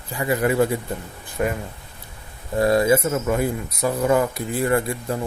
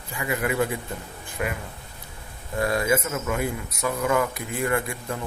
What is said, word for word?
في حاجة غريبة جدا مش فاهمها. آه ياسر إبراهيم ثغرة كبيرة جدا